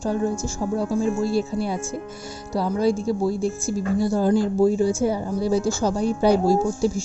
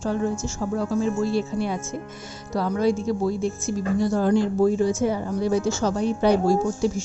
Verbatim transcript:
Stall রয়েছে, সব রকমের বই এখানে আছে। তো আমরা ওইদিকে বই দেখছি, বিভিন্ন ধরনের বই রয়েছে। আর আমাদের বাড়িতে সবাই প্রায় বই পড়তে ভীষণ